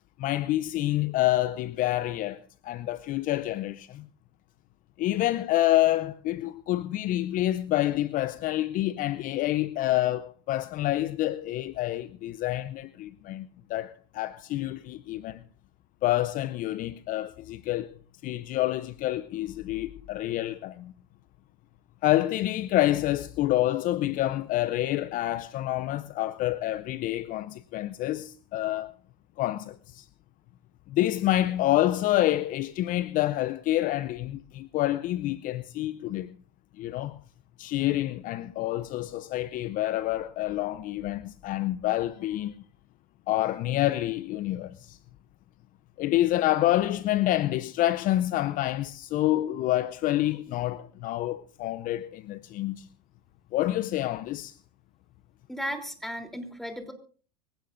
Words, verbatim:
might be seeing uh, the barriers and the future generation. Even uh, it could be replaced by the personality and A I uh, personalized A I designed treatment that absolutely even person unique uh, physical physiological is re- real time. Healthy crisis could also become a rare astronomers after everyday consequences uh, concepts. This might also e- estimate the healthcare and inequality we can see today. You know, cheering and also society wherever along events and well-being are nearly universe. It is an abolishment and distraction sometimes so virtually not now founded in the change. What do you say on this? That's an incredible.